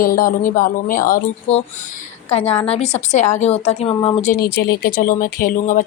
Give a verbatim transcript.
तेल डालूँगी बालों में और उसको कन्याना भी सबसे आगे होता कि मम्मा मुझे नीचे लेके चलो मैं खेलूँगा।